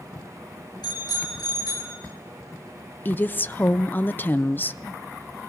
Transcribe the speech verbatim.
Edith's home on the Thames